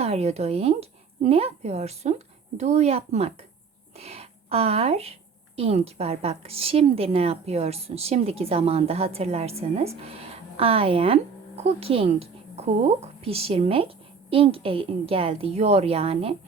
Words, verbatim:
are you doing? Ne yapıyorsun? Do yapmak. Are ing var. Bak şimdi ne yapıyorsun? Şimdiki zamanda hatırlarsanız. I am cooking. Cook pişirmek. Ing geldi. Yor yani.